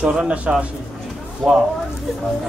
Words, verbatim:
चौरानवे आशी वाह